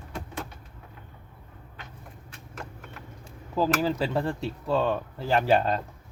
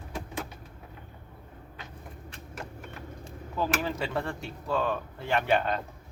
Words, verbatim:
พวกนี้มันเป็นพลาสติกก็พยายามอย่า